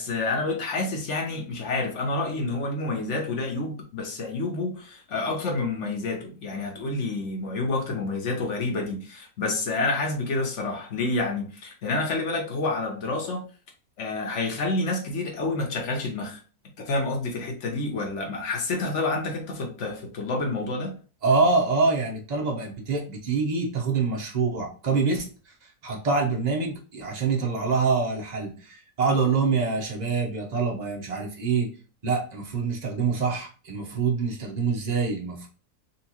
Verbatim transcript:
بس انا بقيت حاسس يعني مش عارف، انا رايي ان هو ليه مميزات وله عيوب، بس عيوبه آه، اكتر من مميزاته. يعني هتقول لي عيوبه اكتر من مميزاته، غريبه دي، بس انا حاسس بكده الصراحه. ليه يعني؟ لان انا خلي بالك هو على الدراسه آه، هيخلي ناس كتير قوي ما تشغلش دماغها. انت فاهم قصدي في الحته دي ولا ما حسيتها؟ طبعا عندك انت في الط- في الطلاب الموضوع ده. اه اه يعني الطلبه بقت بت- بتيجي تاخد المشروع كوبي بيست، حطها على البرنامج عشان يطلع لها الحل. اقعد اقول لهم يا شباب يا طلبه يا مش عارف ايه، لا المفروض نستخدمه صح، المفروض نستخدمه ازاي، المفروض